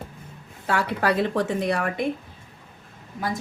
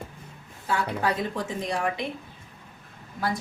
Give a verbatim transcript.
తాకి పగిలిపోతుంది కాబట్టి మంచి